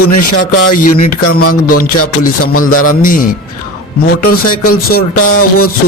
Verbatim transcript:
पुणे शाखा युनिट क्रमांक दोनच्या पोलीस अंमलदारांनी मोटरसायकल चोरटा व